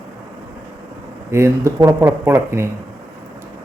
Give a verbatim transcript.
എന്ത് പൊളപ്പൊളപ്പൊളക്കിന്